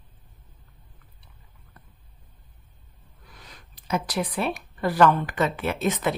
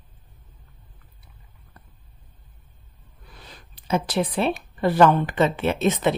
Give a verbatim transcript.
अच्छे से राउंड कर दिया इस तरीके